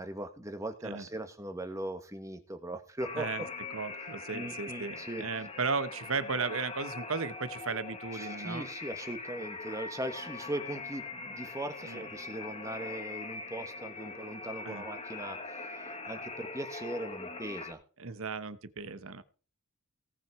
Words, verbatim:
Arrivo delle volte alla Eh. sera sono bello finito proprio. Eh, ste cose, sì, sì, Mh-mh, sì. sì. Eh, però ci fai poi la è una cosa son cose che poi ci fai l'abitudine, Sì, no? sì, assolutamente. Da c'ha i su i suoi punti di forza, cioè Mh. che se devo andare in un posto anche un po' lontano con la Eh. macchina, anche per piacere, non mi pesa. Esa non ti pesano.